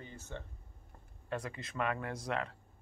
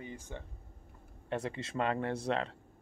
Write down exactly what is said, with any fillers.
része. Ez a kis mágnesszár.